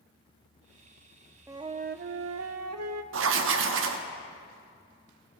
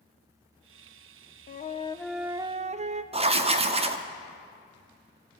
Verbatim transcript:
(no speech)